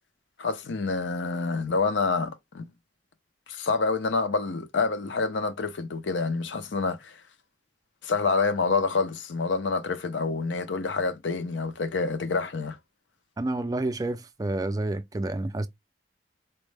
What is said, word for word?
حاسس ان لو انا صعب قوي ان انا اقبل اقبل الحاجه ان انا اترفض وكده، يعني مش حاسس ان انا سهل عليا الموضوع ده خالص، الموضوع ان انا اترفض او ان هي تقول لي حاجه تضايقني او تج- تجرحني يعني. انا والله شايف آه، زيك كده يعني حاسس